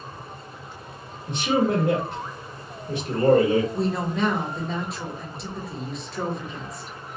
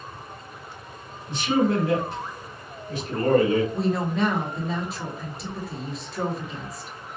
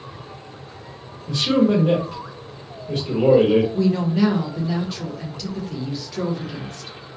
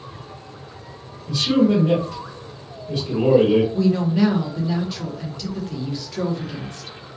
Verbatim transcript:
Monsieur Manette, Mister Laurier. We know now the natural antipathy you strove against.